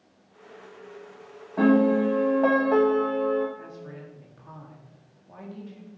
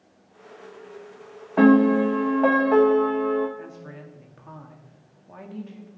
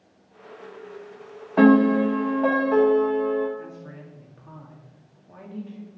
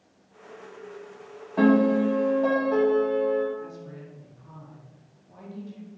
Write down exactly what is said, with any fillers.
As for Anthony Pine, why need you